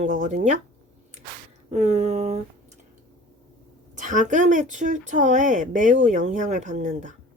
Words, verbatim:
거거든요. 음, 자금의 출처에 매우 영향을 받는다.